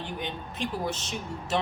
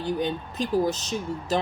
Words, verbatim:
and people were shooting darts.